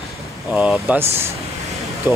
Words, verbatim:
बस। तो